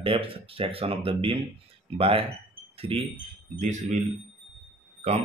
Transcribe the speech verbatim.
depth section of the beam by three. This will come